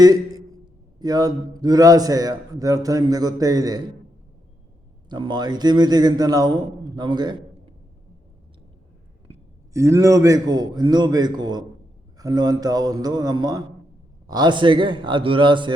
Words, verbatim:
ಯಾ ದುರಾಸೆಯ ಅದರ್ಥ ನಿಮಗೆ ಗೊತ್ತೇ ಇದೆ. ನಮ್ಮ ಇತಿಮಿತಿಗಿಂತ ನಾವು ನಮಗೆ ಇನ್ನೂ ಬೇಕು ಇನ್ನೂ ಬೇಕು ಅನ್ನುವಂಥ ಒಂದು ನಮ್ಮ ಆಸೆಗೆ ಆ ದುರಾಸೆ